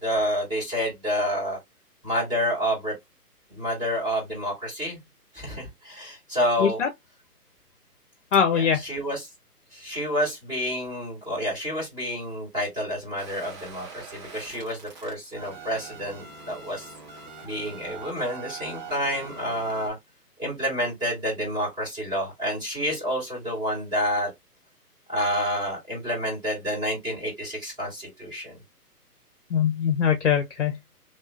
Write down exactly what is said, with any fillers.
the they said the mother of rep- mother of democracy. Who's So that? Oh, yeah, yeah. she was she was being oh yeah she was being titled as mother of democracy because she was the first, you know, president that was being a woman. At the same time, uh, implemented the democracy law, and she is also the one that uh, implemented the nineteen eighty-six constitution. Mm, okay, okay.